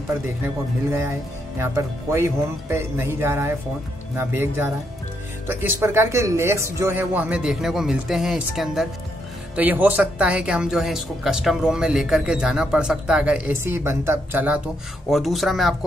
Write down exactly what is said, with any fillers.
पर देखने को मिल गया है। यहाँ पर कोई होम पे नहीं जा रहा है फोन, ना बैग जा रहा है। तो इस प्रकार के लेग्स जो है वो हमें देखने को मिलते हैं इसके अंदर। तो ये हो सकता है कि हम जो है इसको कस्टम रोम में लेकर के जाना पड़ सकता है अगर ऐसे ही बनता चला तो। और दूसरा मैं आपको